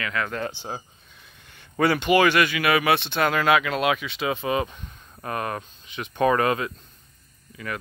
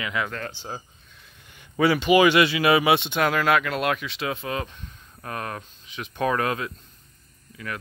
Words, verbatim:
can't have that. So with employees, as you know, most of the time they're not going to lock your stuff up. Uh, it's just part of it. You know,